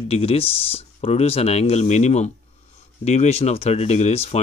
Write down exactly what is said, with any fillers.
degrees, produce an angle minimum deviation of thirty degrees.